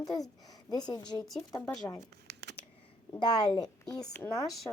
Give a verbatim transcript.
десять життів та бажань. Далі, із нашого